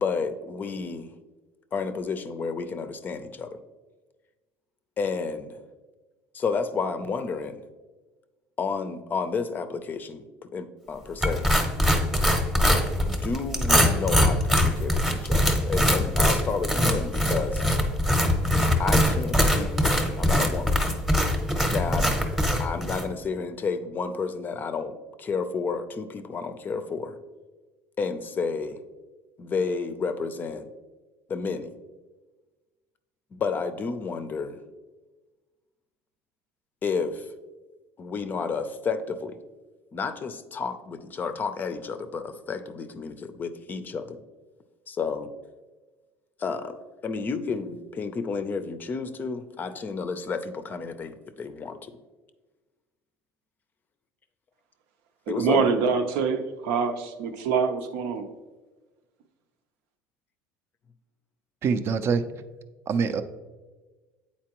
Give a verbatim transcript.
but we are in a position where we can understand each other. And so that's why I'm wondering on on this application uh, per se, do we know how to communicate with each other? And, and I'll start with him because I think I'm not a woman. Now, I'm, I'm not going to sit here and take one person that I don't care for, or two people I don't care for, and say they represent the many. But I do wonder if we know how to effectively, not just talk with each other, talk at each other, but effectively communicate with each other. So, uh, I mean, you can ping people in here if you choose to. I tend to just let people come in if they if they want to. Good morning, Dante, Haas, McFly. What's going on? Peace, Dante. I mean, uh,